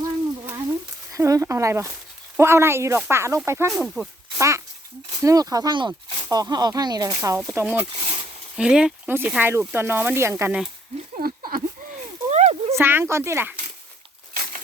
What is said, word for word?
ว่างบ่ว่าเฮ้ยเอาอะไรบ่โอ้เอาอะไรอยู่ดอกปะลงไปทางโน่นพุ่นปะนึกว่าเขาทางโน่นออกเขาออกทางนี้เลยเขาไปตรงหมดเฮ้ยเนี่ยน้องสีทายรูปตอนนอนมันเดียงกันไงช้างก่อนที่แหละ